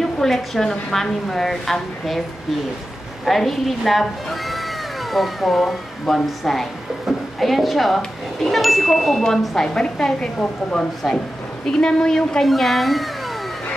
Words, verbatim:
New collection of Mami Mer and Kev Gift. I really love Coco Bonsai. Ayan siya, oh. Tignan mo si Coco Bonsai. Balik tayo kay Coco Bonsai. Tignan mo yung kanyang